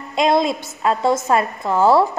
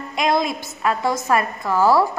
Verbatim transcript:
elips atau circle